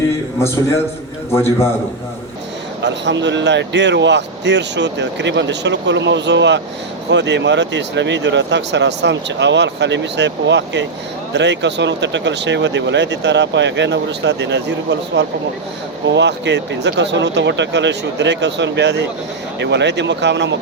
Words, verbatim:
مسؤلیت واجباتو الحمدلله ډیر وخت تیر شو تقریبا د شلو کلو موضوع خو د امارت اسلامي د راتګ سره سم چې اول خلیمي صاحب په وخت کې درې کسانو ته ټکل شوی و د ولایت طرفه هغې نه وروسته د نظیر ولسوال په وخت کې پنځه کسانو ته وټکلی شو درې کسان بیا د ولایت مقام نه